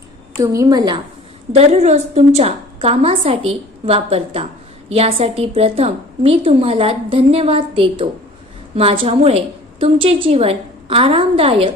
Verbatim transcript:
तुम्ही मला दररोज तुमच्या कामासाठी वापरता, यासाठी प्रथम मी तुम्हाला धन्यवाद देतो. माझ्यामुळे तुमचे जीवन आरामदायक